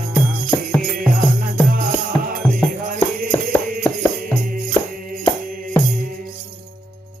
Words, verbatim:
(no speech)